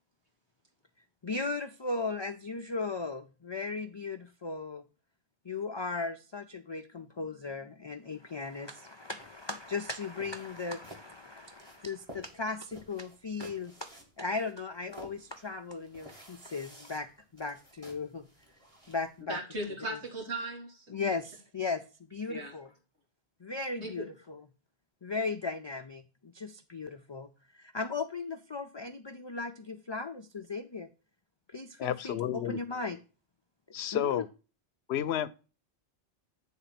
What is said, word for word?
Beautiful as usual. Very beautiful. You are such a great composer and a pianist. Just to bring the just the classical feel. I don't know. I always travel in your pieces back back to back back, Back to the to classical times. Yes, yes. Yeah. Beautiful. Very Thank you. beautiful. Very dynamic. Just beautiful. I'm opening the floor for anybody who would like to give flowers to Xavier. Please feel free to open Absolutely. your mic. So we went